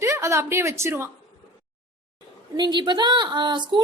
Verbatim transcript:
அதை அப்படியே வச்சிருவான். நீங்க இப்பதான் ஸ்கூல்